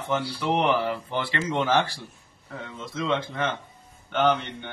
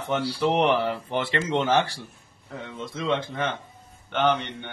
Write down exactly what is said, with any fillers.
Fra den store, vores gennemgående aksel, vores drivaksel her, der har vi en